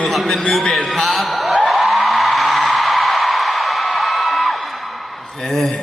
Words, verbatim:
ครับเป็นมือเบสครับโอเค